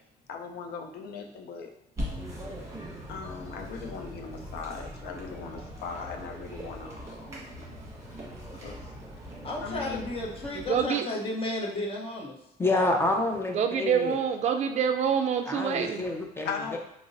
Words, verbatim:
I wouldn't want to go do nothing but um, I really want to get a massage. I really want a spa, and I really want to. I'm trying to be a treat. Go get that man to be the homeless. Yeah, I don't go get that room. Go get that room on two eighty.